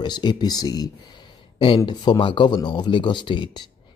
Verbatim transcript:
A P C, and former governor of Lagos State,